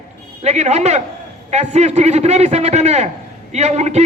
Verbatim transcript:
लेकिन हम S C S T के जितने भी संगठन है ये उनकी